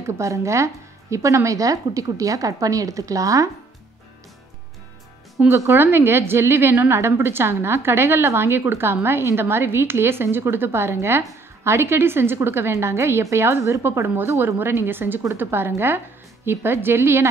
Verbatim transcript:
இருக்கு பாருங்கள். இப்போ நம்ம இதை குட்டி குட்டியாக கட் பண்ணி எடுத்துக்கலாம். உங்கள் குழந்தைங்க ஜெல்லி வேணும்னு அடம் பிடிச்சாங்கன்னா கடைகளில் வாங்கி கொடுக்காம இந்த மாதிரி வீட்லேயே செஞ்சு கொடுத்து பாருங்கள். அடிக்கடி செஞ்சு கொடுக்க வேண்டாங்க. எப்போயாவது விருப்பப்படும் போது ஒரு முறை நீங்கள் செஞ்சு கொடுத்து பாருங்கள். இப்போ ஜெல்லியை